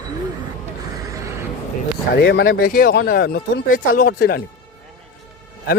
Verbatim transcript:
গাড়ী মানে বেছি এখন নতুন পেজ চালু কৰিছে নানি